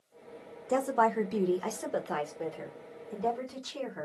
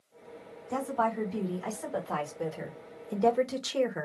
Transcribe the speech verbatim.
Dazzled by her beauty, I sympathized with her, endeavored to cheer her,